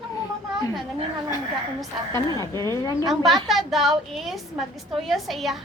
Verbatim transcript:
Namumamahalan, naminalong mo sa akin. Ang bata daw is mag-istorya sa iya